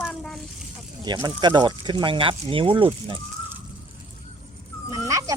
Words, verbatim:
ความดันเดี๋ยวมันกระโดดขึ้นมางับนิ้วหลุดเลยมันน่าจะ